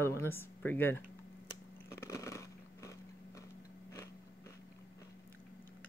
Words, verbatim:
Another one. This is pretty good.